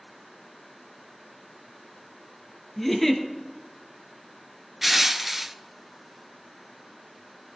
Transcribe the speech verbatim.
(no speech)